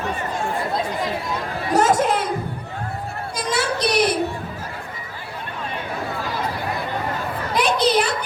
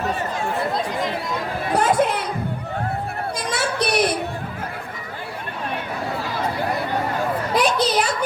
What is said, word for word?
বসেন, নাম কি?